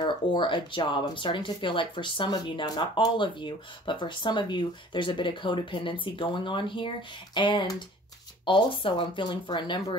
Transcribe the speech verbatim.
or a job. I'm starting to feel like for some of you now, not all of you, but for some of you, there's a bit of codependency going on here. And also I'm feeling for a number